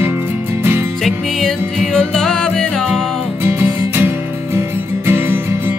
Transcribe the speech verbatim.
Take me into your loving arms.